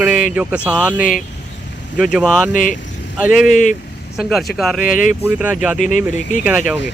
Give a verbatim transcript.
ਨੇ ਜੋ ਕਿਸਾਨ ਨੇ ਜੋ ਜਵਾਨ ਨੇ ਅਜੇ ਵੀ ਸੰਘਰਸ਼ ਕਰ ਰਹੇ, ਅਜੇ ਵੀ ਪੂਰੀ ਤਰ੍ਹਾਂ ਆਜ਼ਾਦੀ ਨਹੀਂ ਮਿਲੀ। ਕੀ ਕਹਿਣਾ ਚਾਹੋਗੇ?